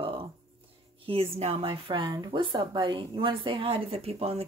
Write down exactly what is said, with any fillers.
He is now my friend. What's up, buddy? You want to say hi to the people in the